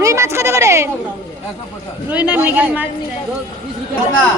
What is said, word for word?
রুই মাছ কত করে? রুই না মৃগেল মাছ।